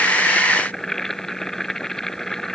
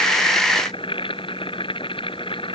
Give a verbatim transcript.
(no speech)